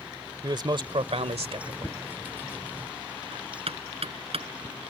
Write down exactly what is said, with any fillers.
He was most profoundly skeptical.